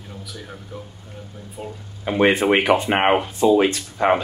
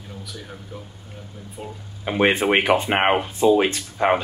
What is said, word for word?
you know, we'll see how we go uh, moving forward. And with a week off now, four weeks to prepare on the